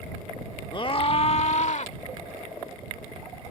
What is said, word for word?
(no speech)